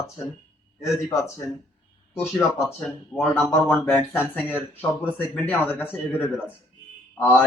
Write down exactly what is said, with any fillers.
পাচ্ছেন, এলজি পাচ্ছেন, তোশিবা পাচ্ছেন, world number one brand Samsung এর সবগুলো সেগমেন্টই আমাদের কাছে অ্যাভেলেবেল আছে। আর